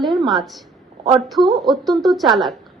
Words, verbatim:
মাছ, অর্থ অত্যন্ত চালাক।